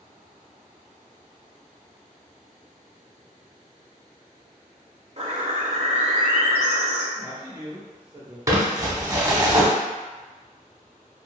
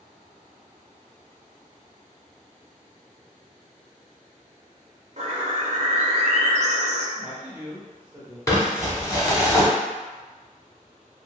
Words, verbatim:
Back to you, Sadu.